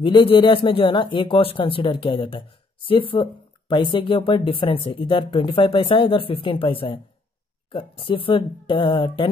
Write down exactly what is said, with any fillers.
village areas में जो है ना ए कॉस्ट कंसिडर किया जाता है, सिर्फ पैसे के ऊपर डिफरेंस है, इधर ट्वेंटी फाइव पैसा है इधर फिफ्टीन पैसा है, सिर्फ टेन